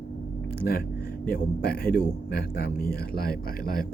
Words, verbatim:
นะเนี่ยผมแปะให้ดูนะตามนี้ไล่ไปไล่